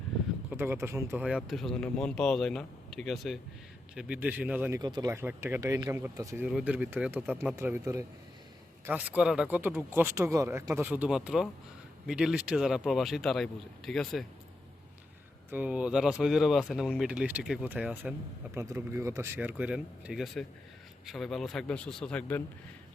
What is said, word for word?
কত কথা শুনতে হয়, আত্মীয় স্বজনের মন পাওয়া যায় না। ঠিক আছে, সে বিদেশি না জানি কত লাখ লাখ টাকাটা ইনকাম করতেছে, যে রোদের ভিতরে এত তাপমাত্রার ভিতরে কাজ করাটা কতটুকু কষ্টকর একমাত্র শুধুমাত্র মিডল ইস্টে যারা প্রবাসী তারাই বোঝে। ঠিক আছে, তো যারা সৌদি আরবে আছেন এবং মিডল ইস্টে কে কোথায় আছেন আপনাদের অভিজ্ঞতা শেয়ার করেন। ঠিক আছে, সবাই ভালো থাকবেন, সুস্থ থাকবেন।